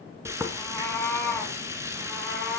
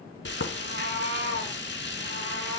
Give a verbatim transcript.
(no speech)